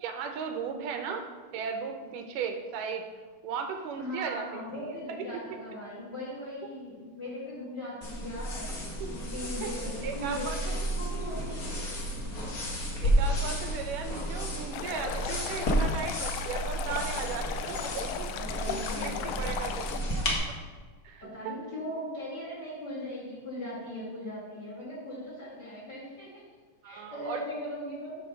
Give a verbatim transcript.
यहाँ जो रूट है ना, हेयर रूट पीछे साइड, वहाँ पे फुंसी आ हाँ जाती मेरे भी जाती है थी। भाई, वही वही मेरे भी घूम जाती थी यार। तीन दिन में एक आध बार तो एक आध बार तो मेरे यहाँ नीचे वो घूमते आया था, फिर इतना टाइट रख दिया पर दाने आ जाते थे, मैं बोली देखनी पड़ेगा तो। पता नहीं क्यों कह रही है, अरे नहीं खुल जाएगी, खुल जाती है खुल जाती है, मैं कहा खुल तो सब गया है पहले। हाँ, और अगर नहीं करूंगी तो